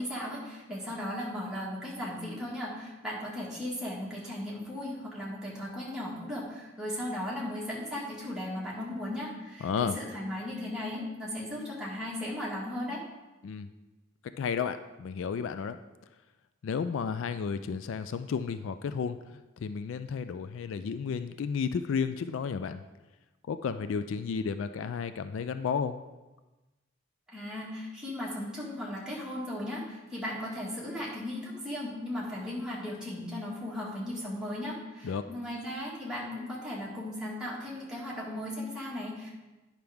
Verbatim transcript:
sao ấy, để sau đó là mở lời một cách giản dị thôi nhá. Bạn có thể chia sẻ một cái trải nghiệm vui hoặc là một cái thói quen nhỏ cũng được, rồi sau đó là mới dẫn sang cái chủ đề mà bạn mong muốn nhá. Cái Ờ, sự thoải mái như thế này ấy, nó sẽ giúp cho cả hai dễ mở lòng hơn đấy. ừm, cách hay đó bạn, mình hiểu ý bạn rồi đó. Nếu mà hai người chuyển sang sống chung đi hoặc kết hôn thì mình nên thay đổi hay là giữ nguyên cái nghi thức riêng trước đó nhỉ bạn? Có cần phải điều chỉnh gì để mà cả hai cảm thấy gắn bó không? À, khi mà sống chung hoặc là kết hôn rồi nhá, thì bạn có thể giữ lại cái nghi thức riêng nhưng mà phải linh hoạt điều chỉnh cho nó phù hợp với nhịp sống mới nhá. Được. Ngoài ra ấy, thì bạn cũng có thể là cùng sáng tạo thêm những cái hoạt động mới xem sao này.